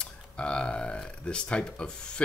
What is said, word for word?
uh, this type of fish.